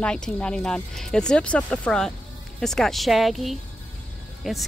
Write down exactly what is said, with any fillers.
nineteen ninety-nine. It zips up the front. It's got shaggy. It's